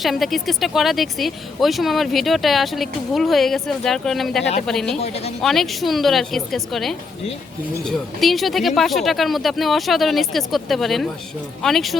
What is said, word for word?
আমি তো কিসকিসটা করা দেখছি, ওই সময় আমার ভিডিওটা আসলে একটু ভুল হয়ে গেছে, যার কারণে আমি দেখাতে পারিনি। অনেক সুন্দর আর কি স্কেচ করে, তিনশো থেকে পাঁচশো টাকার মধ্যে আপনি অসাধারণ স্কেচ করতে পারেন। অনেক সুন্দর।